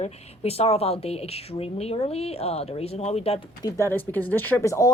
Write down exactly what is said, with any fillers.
We start off our day extremely early. Uh, the reason why we did that is because this trip is all